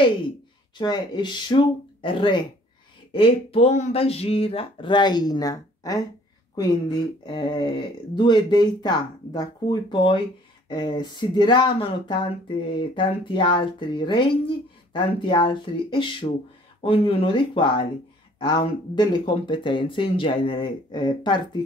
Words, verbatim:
cioè Eshu Re, e Pomba Gira Raina, eh? Quindi eh, due deità da cui poi eh, si diramano tante, tanti altri regni, tanti altri Eshu, ognuno dei quali ha un, delle competenze in genere eh, particolari.